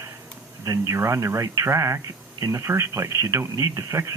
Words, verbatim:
then you're on the right track in the first place. You don't need to fix it.